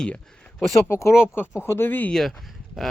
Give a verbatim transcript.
є. Ось по коробках, по ходовій є